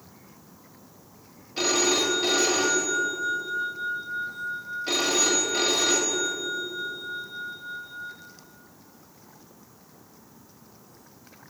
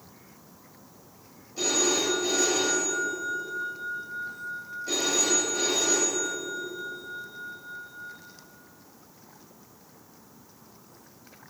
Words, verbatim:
(no speech)